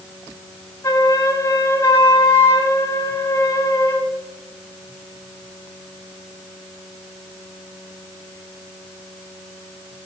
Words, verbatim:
(no speech)